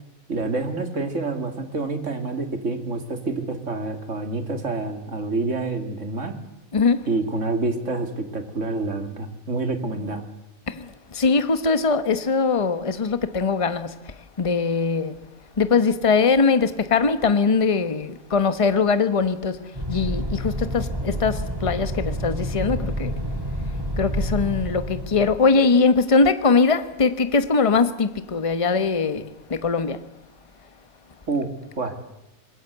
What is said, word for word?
Y la verdad es una experiencia bastante bonita, además de que tiene como estas típicas ca- cabañitas a, a la orilla del, del mar Ujú. y con unas vistas espectaculares, la verdad. Muy recomendado. Sí, justo eso, eso, eso es lo que tengo ganas de, de pues distraerme y despejarme y también de conocer lugares bonitos. Y, y justo estas, estas playas que me estás diciendo, creo que, creo que son lo que quiero. Oye, y en cuestión de comida, ¿qué, qué- qué es como lo más típico de allá de, de Colombia? Uh, ¿cuál?